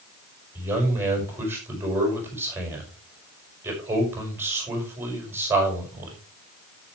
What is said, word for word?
The young man pushed the door with his hand. It opened swiftly and silently.